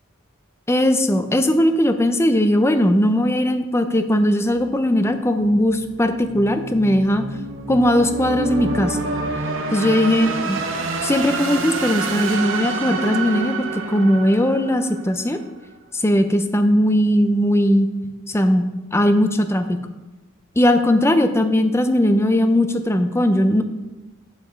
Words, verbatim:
Eso, eso fue lo que yo pensé. Yo dije, bueno, no me voy a ir en, porque cuando yo salgo por lo general cojo un bus particular que me deja como a dos cuadras de mi casa. Entonces yo dije, siempre cojo el bus, pero esta vez yo no voy a coger Transmilenio porque como veo la situación, se ve que está muy, muy, o sea, hay mucho tráfico. Y al contrario, también Transmilenio había mucho trancón. Yo no,